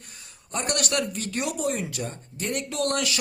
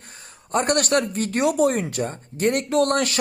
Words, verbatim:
Arkadaşlar video boyunca gerekli olan